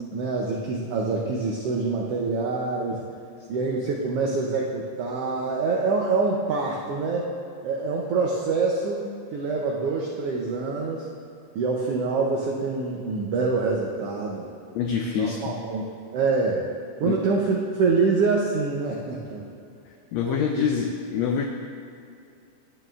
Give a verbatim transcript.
né, as, as aquisições de materiais, e aí você começa a executar, é, é, um, é um parto, né? É, é um processo que leva dois, três anos e ao final você tem um, um belo resultado. É difícil. É, quando tem um filho feliz é assim, né? Meu avô já disse, meu avô